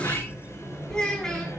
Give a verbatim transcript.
Mama.